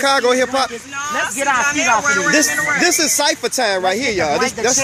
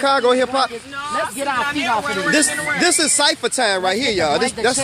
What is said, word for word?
Chicago hip hop. Let's get our feet off of this. This this is Cypher time right here, y'all. This that's